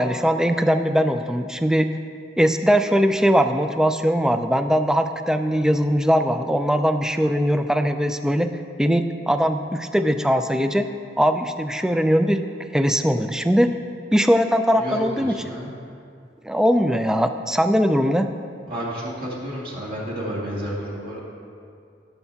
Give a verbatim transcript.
Yani şu anda en kıdemli ben oldum. Şimdi eskiden şöyle bir şey vardı, motivasyonum vardı. Benden daha kıdemli yazılımcılar vardı. Onlardan bir şey öğreniyorum falan hevesi böyle. Beni adam üçte bile çağırsa gece, abi işte bir şey öğreniyorum bir hevesim oluyordu. Şimdi iş öğreten taraf ben olduğum için ya olmuyor ya. Sende ne durum ne? Abi çok katılıyorum sana. Bende de var benzer durum.